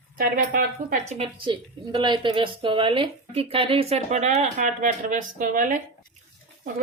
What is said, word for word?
కరివేపాకు, పచ్చిమిర్చి ఇందులో అయితే వేసుకోవాలి. కర్రీ సరిపడా హాట్ వాటర్ వేసుకోవాలి.